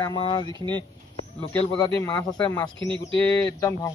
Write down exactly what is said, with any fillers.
আমাৰ যিখিনি লোকেল প্ৰজাতিৰ মাছ আছে মাছখিনি গোটেই একদম